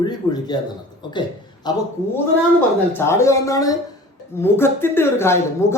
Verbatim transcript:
കുഴി കുഴിക്കുക എന്നുള്ളത്. ഓക്കെ, അപ്പോൾ കൂതറ എന്ന് പറഞ്ഞാൽ ചാടുക എന്നാണ് മുഖത്തിന്റെ ഒരു കാര്യം. മുഖ